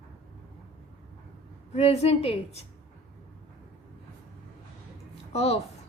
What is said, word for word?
Present age of